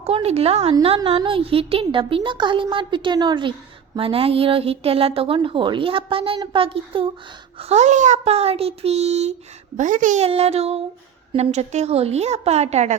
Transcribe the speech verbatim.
ಹಾಕೊಂಡಿಲ್ಲ ಅನ್ನ ನಾನು ಹಿಟ್ಟಿನ ಡಬ್ಬಿನ ಖಾಲಿ ಮಾಡಿಬಿಟ್ಟೆ ನೋಡ್ರಿ. ಮನೆಯಾಗಿರೋ ಹಿಟ್ಟೆಲ್ಲ ತೊಗೊಂಡು ಹೋಳಿ ಹಬ್ಬ ನೆನಪಾಗಿತ್ತು. ಹೋಳಿ ಹಬ್ಬ ಆಡಿದ್ವಿ. ಬರ್ರಿ ಎಲ್ಲರೂ ನಮ್ಮ ಜೊತೆ ಹೋಳಿ ಹಬ್ಬ ಆಟ ಆಡಕ್ಕೆ.